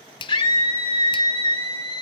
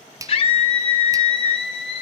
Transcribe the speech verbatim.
(no speech)